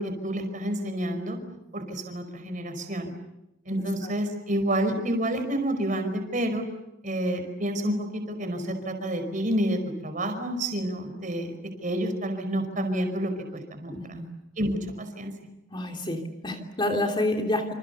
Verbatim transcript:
que tú le estás enseñando porque son otra generación. Entonces, Exacto. igual, igual es desmotivante, pero eh, pienso un poquito que no se trata de ti ni de tu trabajo, sino de, de que ellos tal vez no están viendo lo que tú estás mostrando. Y mucha paciencia. Ay, sí. La la seguí ya.